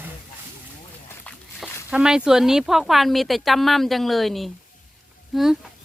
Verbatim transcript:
ทำไมสวนนี้พ่อควานมีแต่จำม่ำจังเลยนี่ฮึ